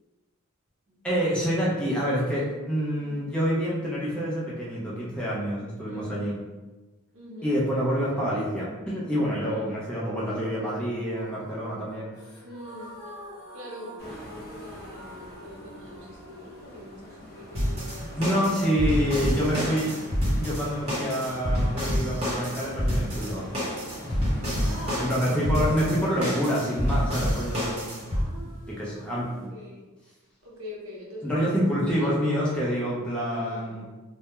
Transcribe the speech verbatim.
Eh, soy de aquí. A ver, es que mm, yo viví en Tenerife desde pequeñito, quince años estuvimos allí. Y después nos volvimos para Galicia. Y bueno, y luego me fui dando vueltas. Yo viví en Madrid, en Barcelona también. Mm, claro, bueno, yo creo que a todo el mundo nos pasa igual, pero hay mucha gente que, que No, viene de si fuera. yo me fui, yo cuando me fui a yo iba por la cara, pero yo me fui solo. En plan, me fui por, me fui por locura, sin más, ¿sabes? Y que es, am- Ok, ok, ok, entonces rollos impulsivos míos que digo, en plan.